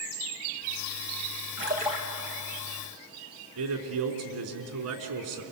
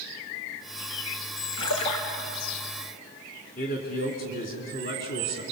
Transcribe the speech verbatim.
It appealed to his intellectual side.